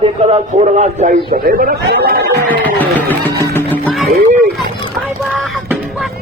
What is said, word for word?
एखादा पोरगा चाळीस आहे बरं